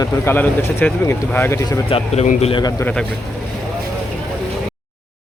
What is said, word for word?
Chandpur colour উদ্দেশ্যে ছেড়ে দেবে, কিন্তু ভাড়াঘাট হিসেবে চাঁদপুর এবং দুলিয়াঘাট ধরে থাকবে।